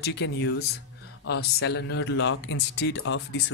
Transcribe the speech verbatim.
You can use a solenoid lock instead of this